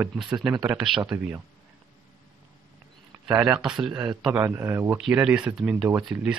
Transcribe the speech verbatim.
مستسلمة طريق الشاطبية. فعلى قصر طبعا وكيلة ليست من ذوات